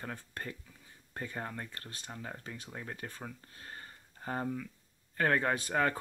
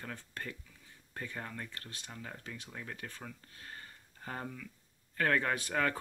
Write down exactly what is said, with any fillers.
kind of pick pick out, and they kind of stand out as being something a bit different. Um, anyway, guys. Uh,